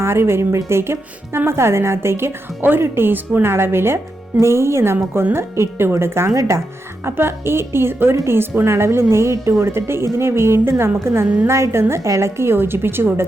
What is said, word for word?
ആറി വരുമ്പോഴത്തേക്കും നമുക്ക് അതിനകത്തേക്ക് ഒരു ടീസ്പൂൺ അളവിൽ നെയ്യ് നമുക്കൊന്ന് ഇട്ട് കൊടുക്കാം കേട്ടോ. അപ്പോൾ ഈ ടീ ഒരു ടീസ്പൂൺ അളവിൽ നെയ്യ് ഇട്ട് കൊടുത്തിട്ട് ഇതിനെ വീണ്ടും നമുക്ക് നന്നായിട്ടൊന്ന് ഇളക്കി യോജിപ്പിച്ച് കൊടുക്കാം.